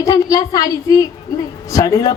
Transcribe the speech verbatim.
पैठणीला साडीची नाही, साडीला